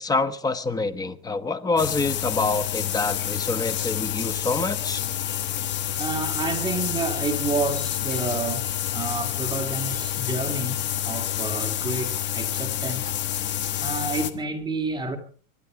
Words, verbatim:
Sounds fascinating. Uh, what was it about it that resonated with you so much? Uh, I think uh, it was the uh, protagonist's journey of uh, great acceptance. Uh, it made me uh,